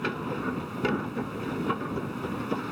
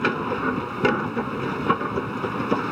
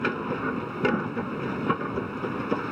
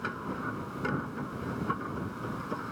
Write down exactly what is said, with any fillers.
(no speech)